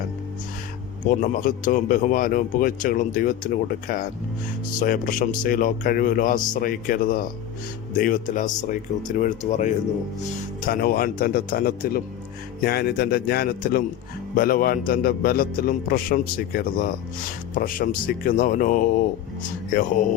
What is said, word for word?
പൂർണ്ണ മഹത്വവും ബഹുമാനവും പുകഴ്ചകളും ദൈവത്തിന് കൊടുക്കാൻ സ്വയപ്രശംസയിലോ കഴിവിലോ ആശ്രയിക്കരുത്, ദൈവത്തിൽ ആശ്രയിക്കൂ. തിരുവെഴുത്ത് പറയുന്നു, ധനവാൻ തൻ്റെ ധനത്തിലും ജ്ഞാനി തൻ്റെ ജ്ഞാനത്തിലും ബലവാൻ തൻ്റെ ബലത്തിലും പ്രശംസിക്കരുത്. പ്രശംസിക്കുന്നവനോ യഹോവ